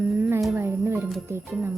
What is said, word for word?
നന്നായി വഴന്ന് വരുമ്പോഴത്തേക്കും നമ്മൾ